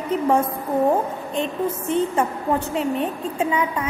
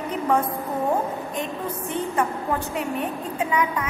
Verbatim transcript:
कि बस को ए टू सी तक पहुंचने में कितना टाइम